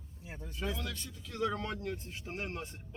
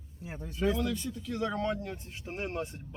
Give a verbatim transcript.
Ні, то ще вони всі такі зараз модні, ці штани носять.